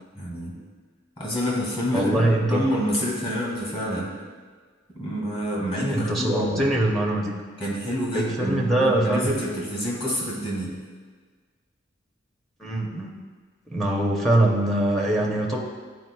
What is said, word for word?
يعني عايز اقول لك الفيلم والله انت دمر مسيرتي انا وانت فعلا. م- مع انه انت كان حلو، صدمتني بالمعلومة دي. كان حلو جدا، الفيلم ده ولما نزل في فعلا. التلفزيون كسر الدنيا. مم. ما هو فعلا آه، يعني يعتبر